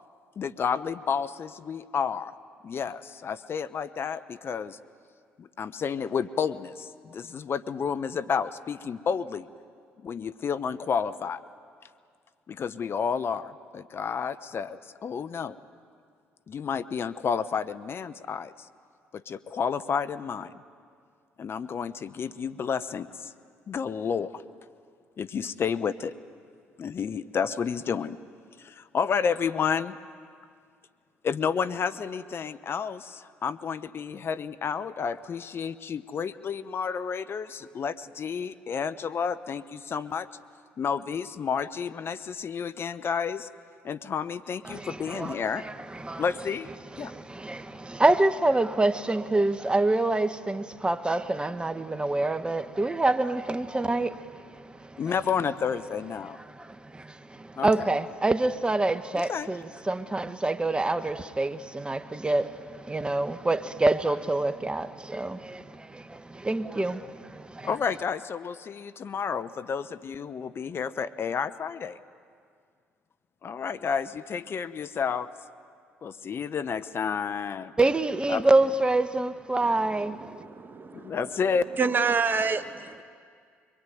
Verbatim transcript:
the godly bosses we are. Yes, I say it like that because I'm saying it with boldness. This is what the room is about, speaking boldly when you feel unqualified. Because we all are. But God says, oh no, you might be unqualified in man's eyes, but you're qualified in mine. And I'm going to give you blessings galore if you stay with it. And he, that's what he's doing. All right, everyone. If no one has anything else, I'm going to be heading out. I appreciate you greatly, moderators. Lex D, Angela, thank you so much. Melvise, Margie, nice to see you again, guys. And Tommy, thank you for being here. Lex D? Yeah. I just have a question because I realize things pop up and I'm not even aware of it. Do we have anything tonight? Never on a Thursday, no. Okay. okay, I just thought I'd check because okay. sometimes I go to outer space and I forget, you know, what schedule to look at. So, thank you. All right, guys. So we'll see you tomorrow. For those of you who will be here for A I Friday. All right, guys. You take care of yourselves. We'll see you the next time. Lady Eagles, rise and fly. That's it. Good night.